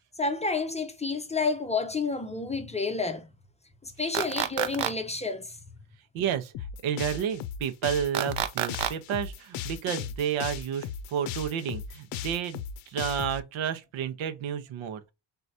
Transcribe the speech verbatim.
Sometimes it feels like watching a movie trailer, especially during elections. Yes, elderly people love newspapers because they are used for to reading. They uh, trust printed news more.